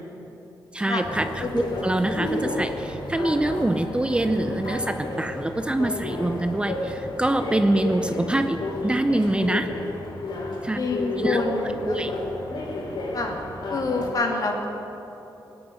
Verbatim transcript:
ใช่ผัดผักบุ้งของเรานะคะก็จะใส่ถ้ามีเนื้อหมูในตู้เย็นหรือเนื้อสัตว์ต่างๆเราก็จะเอามาใส่รวมกันด้วย ก็เป็นเมนูสุขภาพอีกด้านหนึ่งเลยนะค่ะจริงมีเนื้อหมูด้วย ค่ะคือฟังแล้ว